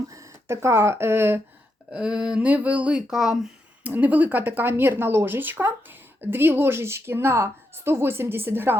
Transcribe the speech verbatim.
така е, е, невелика, невелика така мірна ложечка. Дві ложечки на сто вісімдесят грам